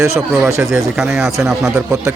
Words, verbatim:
দেশ ও প্রবাসে যে যেখানে আছেন আপনাদের প্রত্যেক